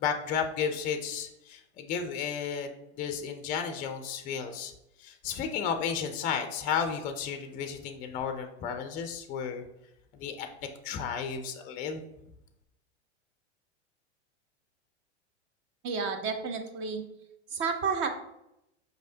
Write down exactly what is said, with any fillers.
backdrop gives its give it this Indiana Jones feels. Speaking of ancient sites, have you considered visiting the northern provinces where the ethnic tribes live? Yeah, definitely. Sapa